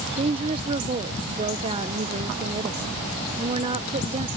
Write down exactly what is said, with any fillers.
Dangerous revolts broke out in Greece and Italy, and were not put down